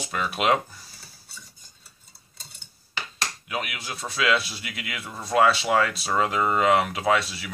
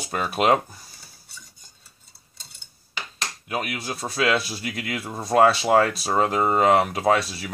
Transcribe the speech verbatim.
spare clip. Don't use it for fish, as you could use it for flashlights or other um, devices you